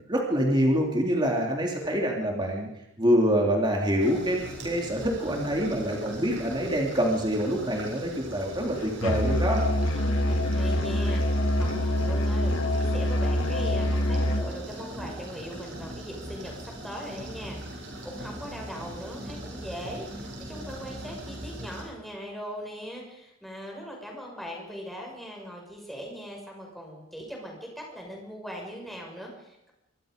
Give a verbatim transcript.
Rất là nhiều luôn, kiểu như là, anh ấy sẽ thấy rằng là bạn vừa, gọi là, hiểu cái cái sở thích của anh ấy và lại còn biết anh ấy đang cần gì vào lúc này nữa, nói chung là rất là tuyệt vời luôn đó. Hay nha. Hông, muốn nói là chia sẻ với bạn cái, a, anh thấy là, gọi là, cái món quà cho người yêu mình vào cái dịp sinh nhật sắp tới rồi á nha, cũng hổng có đau đầu nữa, thấy cũng dễ, nói chung phải quan sát chi tiết nhỏ hàng ngày đồ nè. Mà rất là cảm ơn bạn vì đã nghe ngồi chia sẻ nha, xong rồi còn chỉ cho mình cái cách là nên mua quà như thế nào nữa.